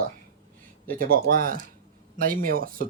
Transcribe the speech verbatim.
อยากจะบอกว่าในอีเมลสุด